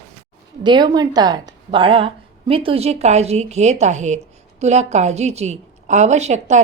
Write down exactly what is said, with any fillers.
देव म्हणतात, बाळा, मी तुझी काळजी घेत आहे. तुला काळजीची आवश्यकता